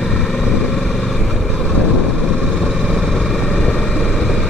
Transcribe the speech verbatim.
(no speech)